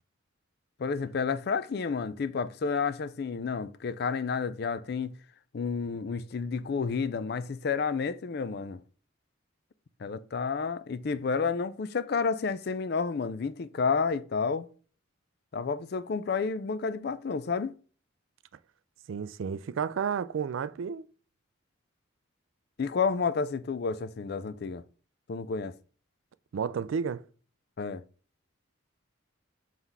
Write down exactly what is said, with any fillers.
Por exemplo, ela é fraquinha, mano. Tipo, a pessoa acha assim, não, porque Karen nada já tem um, um estilo de corrida, mas sinceramente, meu mano, ela tá. E tipo, ela não puxa cara assim, as semi-nova, mano. vinte k e tal. Dá pra pessoa comprar e bancar de patrão, sabe? Sim, sim. E ficar com, a- com o naipe. E qual moto assim tu gosta assim, das antigas? Tu não conhece? Moto antiga? É.